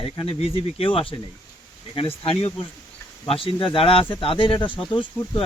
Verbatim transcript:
এখানে বিজেপি কেউ আসে নাই, এখানে স্থানীয় বাসিন্দা যারা আছে তাদের একটা স্বতঃস্ফূর্ত